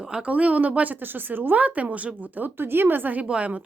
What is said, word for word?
А коли воно, бачите, що сирувате може бути, от тоді ми загрібаємо